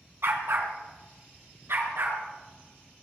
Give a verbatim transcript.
(no speech)